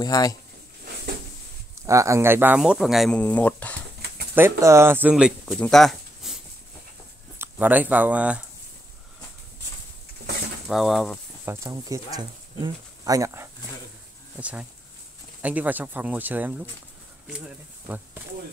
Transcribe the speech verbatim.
mười hai à, ngày ba mươi mốt và ngày mùng một Tết uh, dương lịch của chúng ta. Vào đây, vào uh, vào uh, vào trong kia chờ. Ừ, anh ạ. Anh anh đi vào trong phòng ngồi chờ em lúc. Vâng.